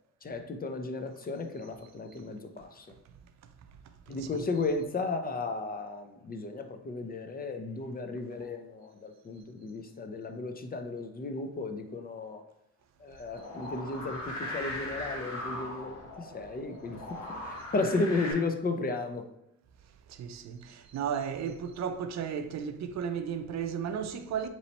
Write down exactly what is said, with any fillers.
c'è tutta una generazione che non ha fatto neanche il mezzo passo. Di sì. conseguenza bisogna proprio vedere dove arriveremo dal punto di vista della velocità dello sviluppo. Dicono eh, intelligenza artificiale generale entro il duemilaventisei, quindi tra sei mesi lo scopriamo. Sì, sì. No, e, e purtroppo c'è le piccole e medie imprese, ma non si qualificano.